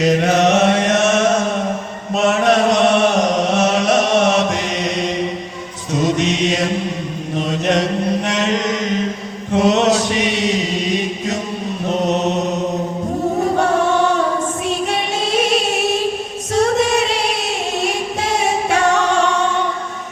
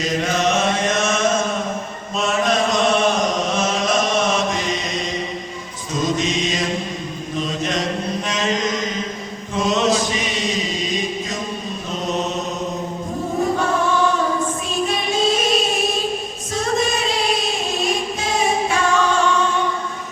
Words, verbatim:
സ്തുതിയെന്നു ഞങ്ങൾ ഘോഷിക്കുന്നു.